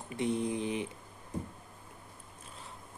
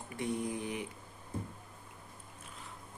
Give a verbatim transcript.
di